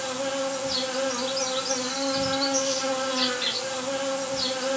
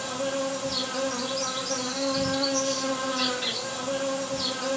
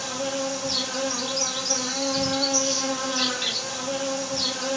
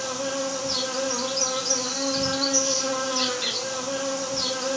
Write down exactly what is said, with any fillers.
(no speech)